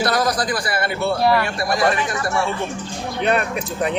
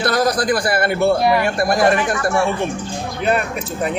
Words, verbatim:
Kita apa Mas nanti Mas yang akan dibawa? Ya. Mengingat temanya hari ini kan tema hukum. Ya, kejutannya